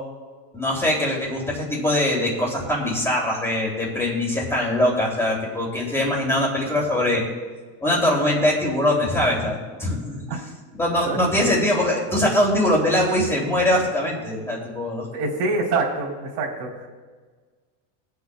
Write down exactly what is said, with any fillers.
no sé, que le gusta ese tipo de, de cosas tan bizarras, de, de premisas tan locas, o sea, tipo, ¿quién se ha imaginado una película sobre una tormenta de tiburones, ¿sabes? O sea, no, no, no tiene sentido, porque tú sacas un tiburón del agua y se muere básicamente, o sea, tipo... Sí, exacto, exacto.